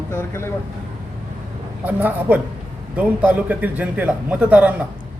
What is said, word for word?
त्यावर केलंय वाटतं. आणि आपण दौंड तालुक्यातील जनतेला, मतदारांना